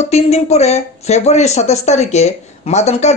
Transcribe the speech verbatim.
তিন দিন পরে ফেব্রুয়ারির সাতাশ তারিখে মাদান